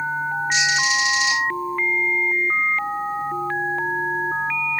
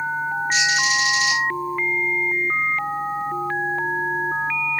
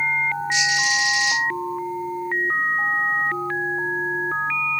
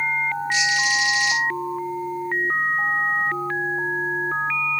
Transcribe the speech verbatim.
(no speech)